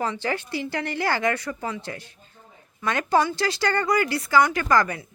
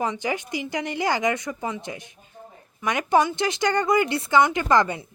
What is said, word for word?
পঞ্চাশ, তিনটা নিলে এগারোশো পঞ্চাশ, মানে পঞ্চাশ টাকা করে ডিসকাউন্টে পাবেন।